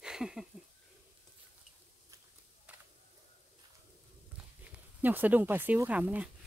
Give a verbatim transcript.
หยกสะดุ้งปลาซิวค่ะมันเนี่ย